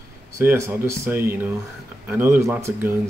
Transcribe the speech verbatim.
So yes, I'll just say, you know, I know there's lots of guns